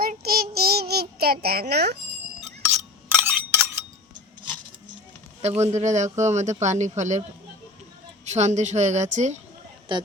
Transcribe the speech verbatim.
তা বন্ধুরা দেখো আমাদের পানি ফলের সন্দেশ হয়ে গেছে।